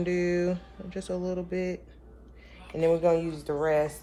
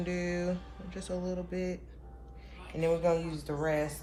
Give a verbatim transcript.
Do just a little bit, and then we're gonna use the rest